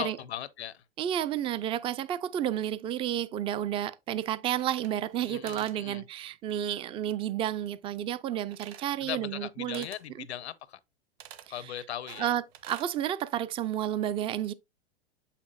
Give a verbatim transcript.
Dari Waktu banget ya? iya bener, dari aku SMP aku tuh udah melirik-lirik, udah udah PDKT-an lah ibaratnya gitu Mhm loh dengan mhm. nih nih bidang gitu. Jadi aku udah mencari-cari, Bentar udah bentar Kak, ngulik-ngulik bidangnya di mhm? bidang apa Kak? Kalau boleh tahu ya? Eee, aku sebenarnya tertarik semua lembaga NG